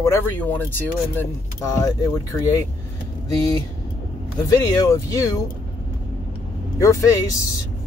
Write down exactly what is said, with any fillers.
whatever you wanted to, and then uh, it would create the the video of you, your face,